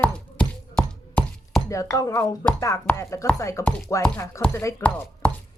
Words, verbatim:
เดี๋ยวต้องเอาไปตากแดดแล้วก็ใส่กระปุกไว้ค่ะเขาจะได้กรอบ